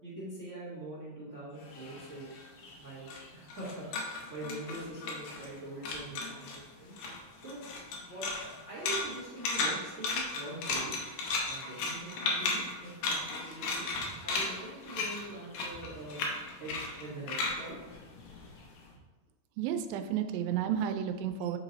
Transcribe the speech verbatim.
You can say I'm born in two thousand four, so my my rating system is quite old for me. So what I basically basically what I do, I basically like the restaurant. Yes, definitely. When I'm highly looking forward